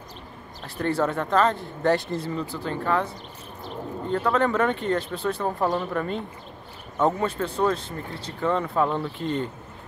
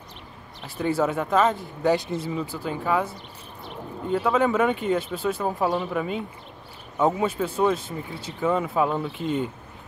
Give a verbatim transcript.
às três horas da tarde, dez, quinze minutos eu tô em casa. E eu tava lembrando que as pessoas estavam falando pra mim, algumas pessoas me criticando, falando que